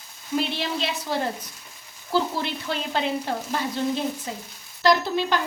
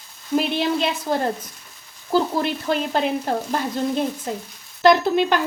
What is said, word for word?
Medium गॅसवरच कुरकुरीत होईपर्यंत भाजून घ्यायचं आहे. तर तुम्ही पाहू